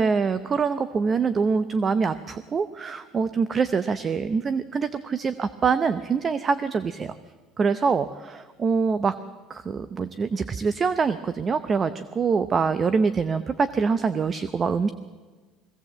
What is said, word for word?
예. 그런 거 보면은 너무 좀 마음이 아프고 어 좀 그랬어요 사실. 근데 근데 또 그 집 아빠는 굉장히 사교적이세요. 그래서 어 막 그 뭐지 인제 그 집에 수영장이 있거든요. 그래 가지고 막 여름이 되면 풀파티를 항상 여시고 막 음